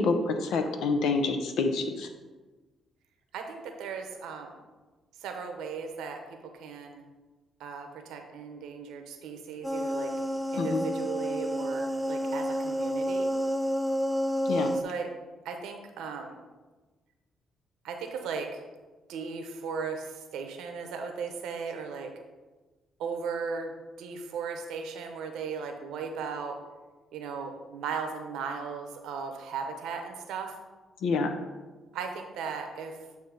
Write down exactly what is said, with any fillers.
People protect endangered species? I think that there's um, several ways that people can uh, protect endangered species, either like individually or like as a community. Yeah. So I, I think um, I think of like deforestation. Is that what they say, or like over deforestation, where they like wipe out, you know, miles and miles of habitat and stuff? Yeah. I think that if